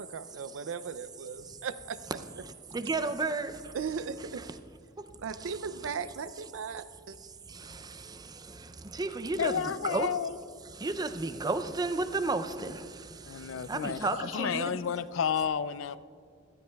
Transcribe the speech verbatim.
Whatever that was. The ghetto bird. Latifah's back. Latifah. Latifah, you just ghost. You just be ghosting with the mosting. I, know, I be talking to you. I only want to call when I'm